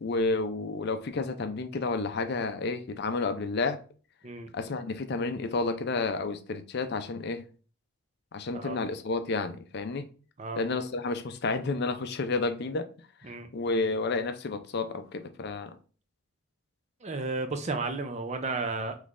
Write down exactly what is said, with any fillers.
و- ولو في كذا تمرين كده ولا حاجة ايه يتعملوا قبل اللعب. مم. اسمع ان في تمارين اطالة كده او استرتشات عشان ايه، عشان تمنع اه. الاصابات يعني، فاهمني؟ لان اه. انا الصراحة مش مستعد ان انا اخش رياضة جديدة مم. و- والاقي نفسي بتصاب او كده ف. آه، بص يا معلم، هو انا